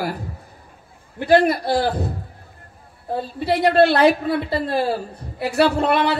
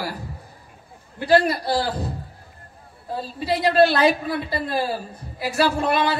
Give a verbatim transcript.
मिटंग मिटंग जब लाइव ना मिटंग एग्जाम्पल वाला